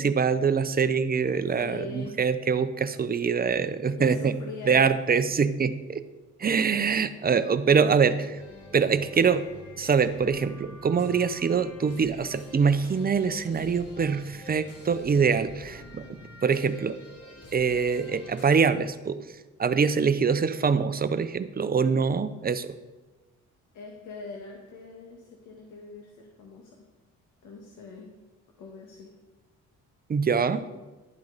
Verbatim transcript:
Principal de la serie, que la mujer que busca su vida de, de arte, sí. Eh, Pero, a ver, pero es que quiero saber, por ejemplo, ¿cómo habría sido tu vida? O sea, imagina el escenario perfecto, ideal. Por ejemplo, eh, eh, variables. pu- ¿Habrías elegido ser famosa, por ejemplo, o no? Eso. Es que del arte se tiene que vivir ser famoso. Entonces, obvio sí. ¿Ya?